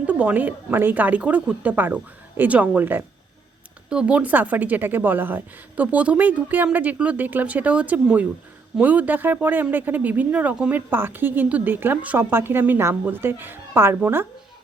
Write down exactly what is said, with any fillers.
কিন্তু বনে মানে এই গাড়ি করে ঘুরতে পারো এই জঙ্গলটায়, তো বন সাফারি যেটাকে বলা হয়। তো প্রথমেই ঢুকে আমরা যেগুলো দেখলাম সেটা হচ্ছে ময়ূর। ময়ূর দেখার পরে আমরা এখানে বিভিন্ন রকমের পাখি কিন্তু দেখলাম, সব পাখির আমি নাম বলতে পারবো না।